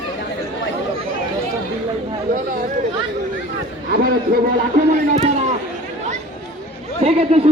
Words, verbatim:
আবার আক্রমণে না তারা সেক্ষেত্রে